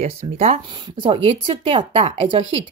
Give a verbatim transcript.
였습니다. 그래서 예측되었다. as a hit.